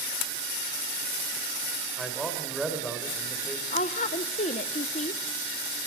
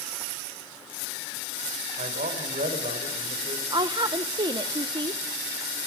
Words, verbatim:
I've often read about it in the paper. I haven't seen it, you see.